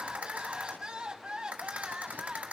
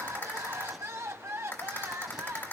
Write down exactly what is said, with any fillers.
(no speech)